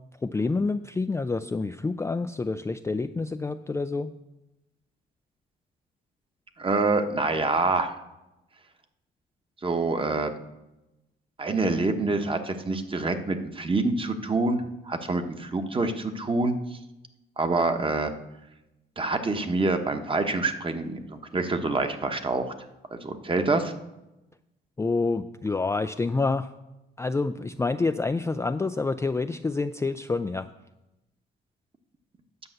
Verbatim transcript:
Probleme mit dem Fliegen? Also hast du irgendwie Flugangst oder schlechte Erlebnisse gehabt oder so? Äh, naja, so äh, ein Erlebnis hat jetzt nicht direkt mit dem Fliegen zu tun, hat zwar mit dem Flugzeug zu tun, aber äh, da hatte ich mir beim Fallschirmspringen so einen Knöchel so leicht verstaucht. Also zählt das? Oh, ja, ich denke mal, also ich meinte jetzt eigentlich was anderes, aber theoretisch gesehen zählt es schon, ja.